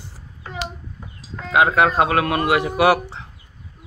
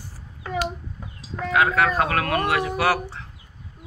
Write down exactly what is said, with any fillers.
কাৰ কাৰ খাবলৈ মন গৈছে কওক।